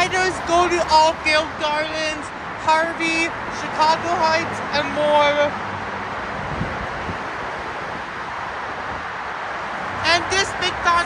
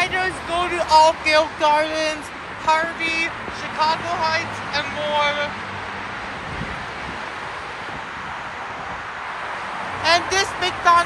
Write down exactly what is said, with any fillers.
Riders go to Oakdale Gardens, Harvey, Chicago Heights, and more. And this McDonald's